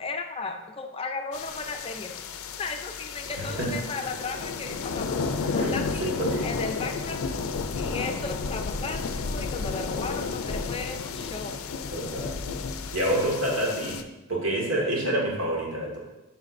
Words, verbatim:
Era como agarró una buena serie. Eso sí, me encantó la neta de la trama que Lucky en el background y eso estaba pasando y cuando la robaron después show. Y a vos te gusta Tati, porque esa, ella era mi favorita de todo.